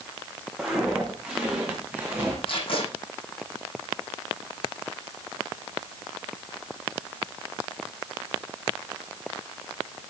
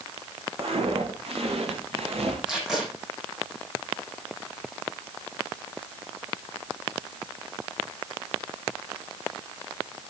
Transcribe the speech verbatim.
(no speech)